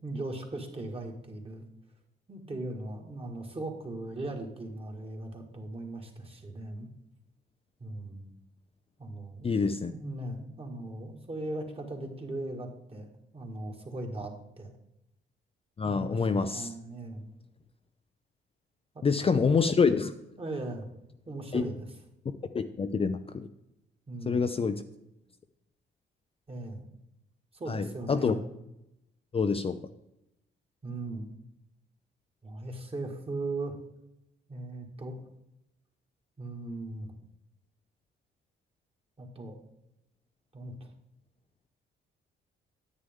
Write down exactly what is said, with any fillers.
凝縮して描いているっていうのは、あの、すごくリアリティのある映画だと思いましたしね。うん。あの、いいですね。ね、あの、そういう描き方できる映画って、あの、すごいなって思いああ、思いましたます。ね。あで、しかも面白いです。ええ、面白いいです。だけでなく、それがうん。すごい。ええ、そうではい。すよね。あと、どうでしょうか。うん。まあ エスエフ、えっと、うん。あと、どん